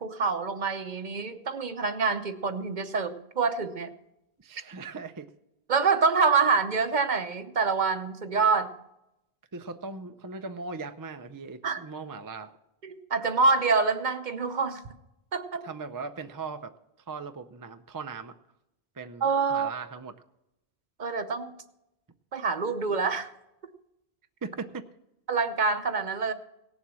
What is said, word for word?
ภูเขาลงมาอย่างนี้นี้ต้องมีพนักงานกี่คนถึงจะเสิร์ฟทั่วถึงเนี่ย ใช่ แล้วแบบต้องทำอาหารเยอะแค่ไหน แต่ละวันสุดยอด คือเขาต้มเขาน่าจะหม้อยักษ์มากอะพี่ไอ้หม้อหม่าล่า อาจจะหม้อเดียวแล้วนั่งกินทุกคน ทำแบบว่าเป็นท่อแบบท่อระบบน้ำท่อน้ำอะเป็นเอหม่าอ ล่าทั้งหมด เออเดี๋ยวต้องไปหารูปดูแล้ว อลังการขนาดนั้นเลย